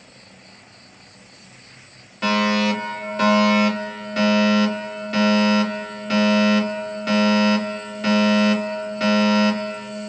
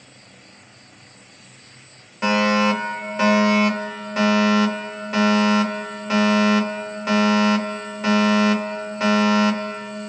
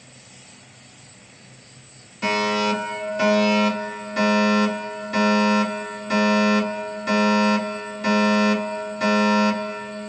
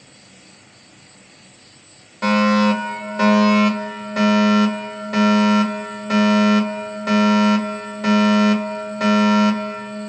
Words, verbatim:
(no speech)